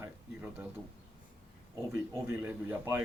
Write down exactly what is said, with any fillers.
irroteltu ovi, ovilevy ja